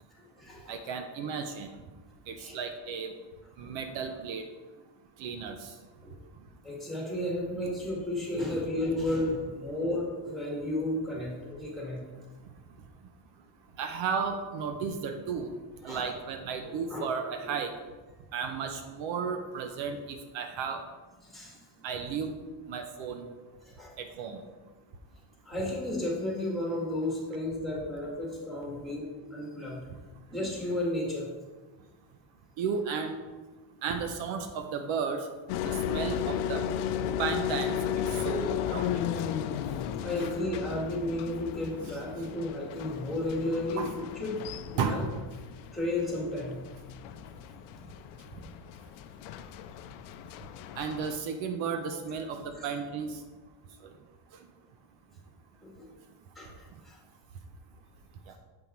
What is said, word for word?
I can imagine it's like a metal plate cleaners. Exactly, and it makes you appreciate the real world more when you connect, reconnect. I have noticed that too. Like when I do for a hike, I am much more present if I have I leave my phone at home. Hiking is definitely one of those things that benefits from being unplugged. Just you and nature. You and and the sounds of the birds, the smell of the pine tines, it's so grounding. I agree. I've been meaning to get back into hiking more regularly. We should plan trail sometime. And the second bird, the smell of the pine trees. Sorry. Yeah.